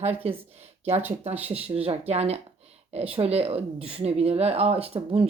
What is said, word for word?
herkes gerçekten şaşıracak. Yani şöyle düşünebilirler. Aa işte bunca